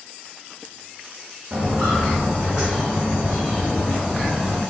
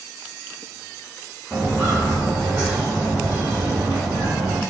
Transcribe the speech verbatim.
(no speech)